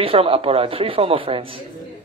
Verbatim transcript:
Free from apparat, free from offense.